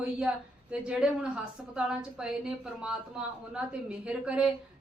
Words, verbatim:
ਹੋਈ ਆ ਤੇ ਜਿਹੜੇ ਹੁਣ ਹਸਪਤਾਲਾਂ 'ਚ ਪਏ ਨੇ, परमात्मा ਉਹਨਾਂ ਤੇ ਮਿਹਰ करे